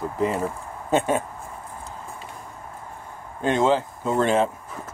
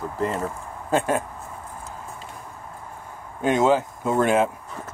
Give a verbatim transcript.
The banner. Anyway, over and out.